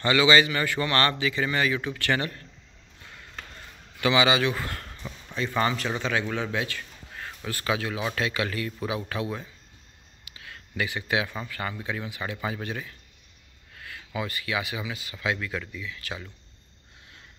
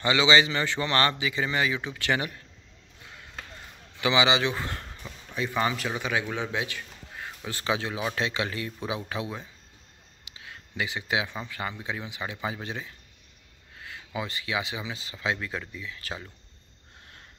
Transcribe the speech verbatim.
Hello guys, मैं शुभम, आप देख रहे हैं मेरा यूट्यूब चैनल। तो हमारा जो आई फार्म चल रहा था रेगुलर बैच, उसका जो लॉट है कल ही पूरा उठा हुआ है। देख सकते हैं फार्म शाम के करीबन साढ़े पाँच बज रहे और इसकी आज से हमने सफाई भी कर दी है चालू।